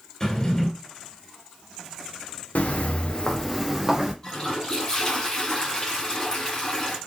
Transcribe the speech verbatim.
(no speech)